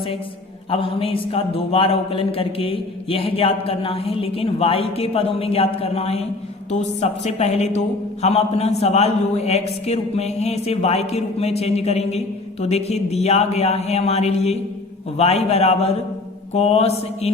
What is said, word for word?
X. अब हमें इसका दो बार अवकलन करके यह ज्ञात करना है, लेकिन y के पदों में ज्ञात करना है। तो सबसे पहले तो हम अपना सवाल जो x के रूप में है इसे y के रूप में चेंज करेंगे। तो देखिए दिया गया है हमारे लिए y बराबर कॉस